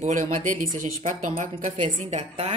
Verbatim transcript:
Vou ler uma delícia, gente, para tomar com um cafezinho da tarde.